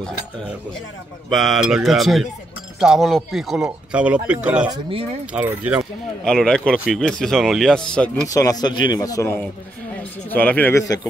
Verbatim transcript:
Così, eh, così. Bello Gianni. Tavolo piccolo. Tavolo piccolo. Allora, giriamo. Allora, eccolo qui. Questi sono gli assaggini. Non sono assaggini, ma sono. Insomma, alla fine questo è